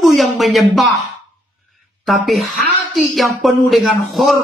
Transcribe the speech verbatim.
yang menyembah, tapi hati yang penuh dengan hormat